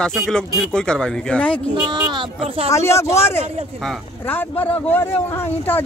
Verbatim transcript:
शासन के लोग फिर कोई कार्रवाई नहीं किया? नहीं किया, खाली अगोरे, हाँ रात भर अगोरे वहाँ ईंटा